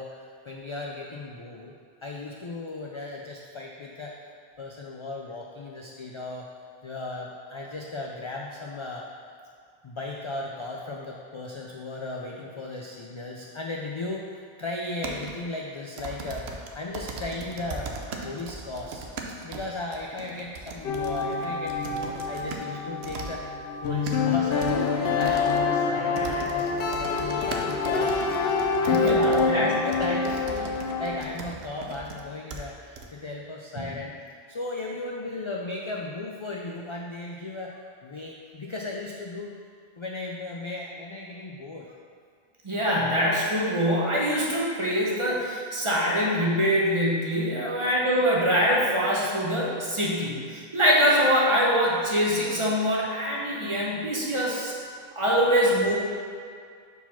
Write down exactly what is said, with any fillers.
when we are getting bored, I used to uh, just fight with the person who are walking in the street, or uh, I just uh, grab some uh, bike or car from the persons who are uh, waiting for the signals. And uh, did you try anything like this? Like uh, I'm just trying the police cars, because uh, if I get some, uh, if I get, I just used to take the police cars. So everyone will uh, make a move for you, and they'll give a way, because I used to do when I uh, may- when I getting bored. Yeah, that's true, bro. I used to praise the silent repeatedly and uh, drive fast through the city. Like as wa- I was chasing someone, and N P Cs always move